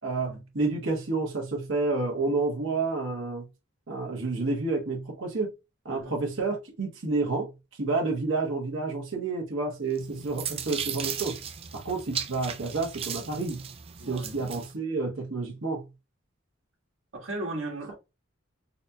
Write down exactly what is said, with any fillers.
Euh, l'éducation, ça se fait, euh, on envoie, un, un, je, je l'ai vu avec mes propres yeux, un professeur itinérant qui va de village en village enseigner, tu vois, c'est ce, ce, ce genre de choses. Par contre, si tu vas à Casa, c'est comme à Paris, c'est aussi avancé euh, technologiquement. Après, on y a